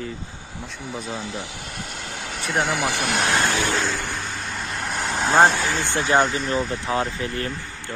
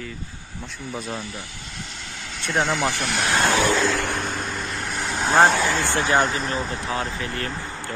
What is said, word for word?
Maşın bazarında iki tane maşın var. Ben ümidlə gəldim, yolda tarif edeyim.